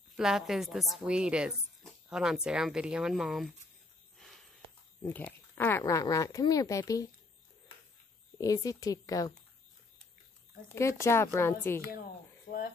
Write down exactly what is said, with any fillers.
Fluff is the sweetest. Hold on, Sarah. I'm videoing Mom. Okay. All right, Runt Runt. Come here, baby. Easy, Tico. Good job, Runty.